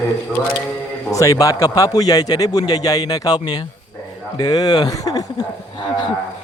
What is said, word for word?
ใส่บาตรกับพระผู้ใหญ่จะได้บุญใหญ่ๆนะครับเนี่ยเด้อ